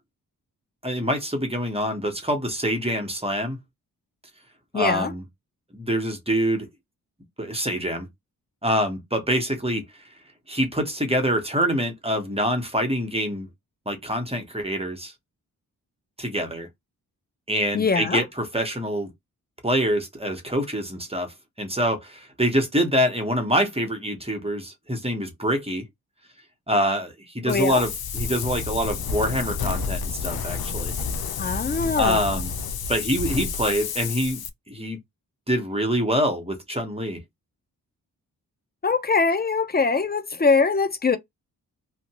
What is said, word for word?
Uh, it might still be going on, but it's called the Sajam Slam. Yeah. Um, there's this dude, but Sajam, um, but basically he puts together a tournament of non-fighting game, like, content creators together, and they Yeah. get professional players as coaches and stuff, and so they just did that, and one of my favorite YouTubers, his name is Bricky, uh, he Oh, does a lot yeah. of he does, like, a lot of Warhammer content and stuff, actually. Ah. Um, but he he played, and he he did really well with Chun-Li. Okay, okay, that's fair, that's good.